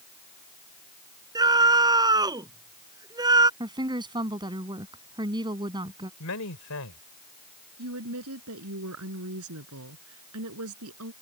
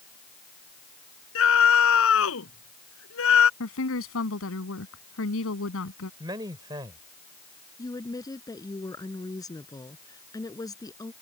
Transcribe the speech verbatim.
No! No! Her fingers fumbled at her work. Her needle would not go. Many thanks. You admitted that you were unreasonable, and it was the only...